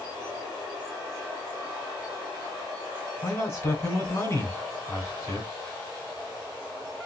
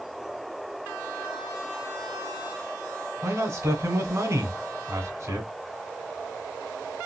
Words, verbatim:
Why not stuff him with money? Asked Chip.